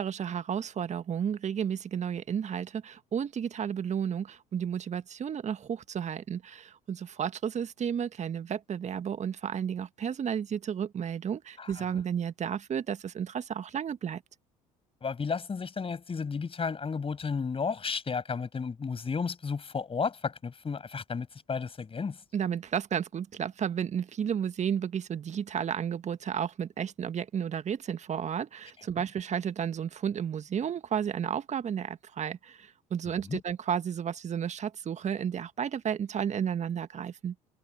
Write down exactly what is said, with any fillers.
Herausforderungen, regelmäßige neue Inhalte und digitale Belohnung, um die Motivation dann auch hochzuhalten. Und so Fortschrittssysteme, kleine Wettbewerbe und vor allen Dingen auch personalisierte Rückmeldung, die sorgen dann ja dafür, dass das Interesse auch lange bleibt. Aber wie lassen sich denn jetzt diese digitalen Angebote noch stärker mit dem Museumsbesuch vor Ort verknüpfen, einfach damit sich beides ergänzt? Und damit das ganz gut klappt, verbinden viele Museen wirklich so digitale Angebote auch mit echten Objekten oder Rätseln vor Ort. Zum Beispiel schaltet dann so ein Fund im Museum quasi eine Aufgabe in der App frei. Und so Mhm. entsteht dann quasi sowas wie so eine Schatzsuche, in der auch beide Welten toll ineinander greifen.